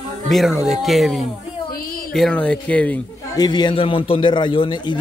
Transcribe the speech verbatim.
Vieron lo de Kevin. Vieron lo de Kevin. Y viendo el montón de rayones y